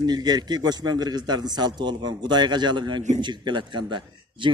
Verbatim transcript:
Ilgerki göçmen kırgızların saltı olgan, Kudayga çalıngan gün çıkıp gelatkanda